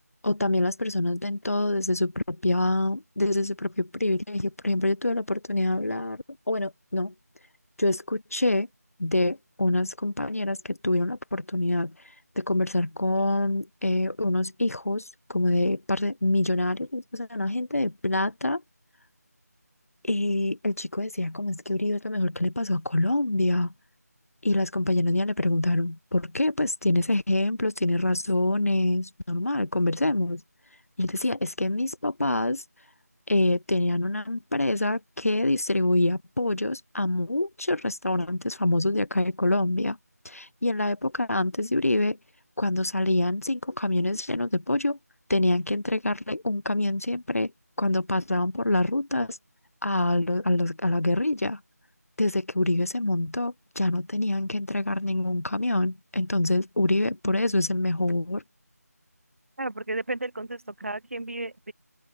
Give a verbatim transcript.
O también las personas ven todo desde su propia, desde su propio privilegio. Por ejemplo, yo tuve la oportunidad de hablar, o bueno, no, yo escuché de unas compañeras que tuvieron la oportunidad de conversar con eh, unos hijos como de parte millonarios, o sea, una gente de plata. Y el chico decía, como es que Uribe es lo mejor que le pasó a Colombia. Y las compañeras mías le preguntaron, ¿por qué? Pues tienes ejemplos, tienes razones, normal, conversemos. Y él decía, es que mis papás eh, tenían una empresa que distribuía pollos a muchos restaurantes famosos de acá de Colombia. Y en la época antes de Uribe, cuando salían cinco camiones llenos de pollo, tenían que entregarle un camión siempre cuando pasaban por las rutas a, lo- a los- a la guerrilla. Desde que Uribe se montó, ya no tenían que entregar ningún camión. Entonces, Uribe por eso es el mejor. Claro, porque depende del contexto. Cada quien vive,